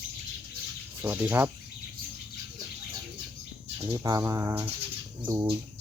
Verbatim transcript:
สวัสดีครับวันนี้พามาดู